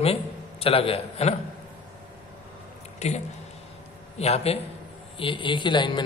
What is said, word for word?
में चला गया, है ना। ठीक है, यहाँ पे ये एक ही लाइन में